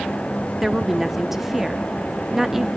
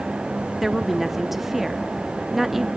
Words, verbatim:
There will be nothing to fear, not even